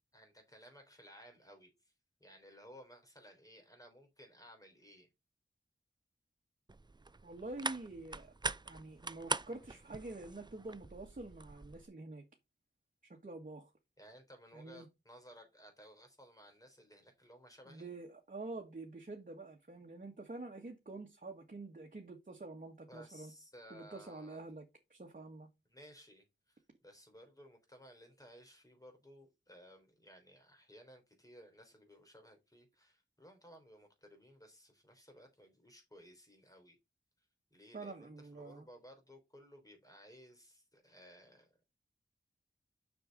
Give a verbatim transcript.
انت كلامك في العام قوي. يعني اللي هو مثلا ايه، انا ممكن اعمل ايه؟ والله يعني ما فكرتش في حاجة انك تفضل متواصل مع الناس اللي هناك بشكل او باخر. يعني انت من وجهة فاهمني؟ نظرك اتواصل مع الناس اللي هناك اللي هم ب... شبهي؟ اه ب... بشدة بقى، فاهم؟ لان انت فعلا اكيد كنت صحاب، اكيد اكيد بتتصل على مامتك مثلا، بس اكيد بتتصل على آه اهلك بصفة عامة. ماشي. بس برضو المجتمع اللي انت عايش فيه برضو آم، يعني احيانا كتير الناس اللي بيبقوا شبهك فيه كلهم طبعا بيبقوا مغتربين، بس في نفس الوقت ما بيبقوش كويسين قوي. ليه؟ فعلا لان انت في ال... الغربة برضو كله بيبقى عايز آه